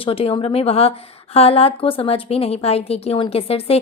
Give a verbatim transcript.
छोटी उम्र में वह हालात को समझ भी नहीं पाई थी कि उनके सिर से